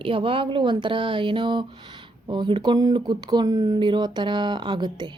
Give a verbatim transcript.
ಯಾವಾಗಲೂ ಒಂಥರ ಏನೋ ಹಿಡ್ಕೊಂಡು ಕೂತ್ಕೊಂಡಿರೋ ಥರ ಆಗುತ್ತೆ.